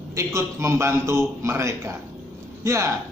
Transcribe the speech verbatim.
ikut membantu mereka. Ya,